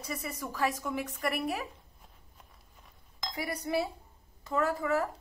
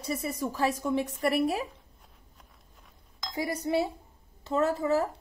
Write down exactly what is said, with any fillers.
अच्छे से सूखा इसको मिक्स करेंगे। फिर इसमें थोड़ा थोड़ा